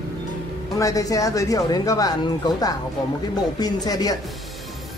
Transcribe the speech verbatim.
Hôm nay tôi sẽ giới thiệu đến các bạn cấu tạo của một cái bộ pin xe điện